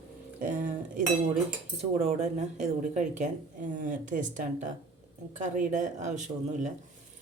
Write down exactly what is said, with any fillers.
ഇതും കൂടി ഈ ചൂടോടെ തന്നെ ഇതും കൂടി കഴിക്കാൻ ടേസ്റ്റാണ് കേട്ടോ. കറിയുടെ ആവശ്യമൊന്നുമില്ല.